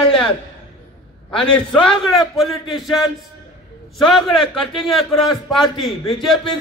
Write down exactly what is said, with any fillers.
आणि सगळे पॉलिटिशियन्स सगळे कटिंग अक्रॉस पार्टी बीजेपी